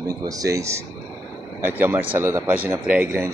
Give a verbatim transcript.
Bem com vocês, aqui é o Marcelo da página Praia Grande.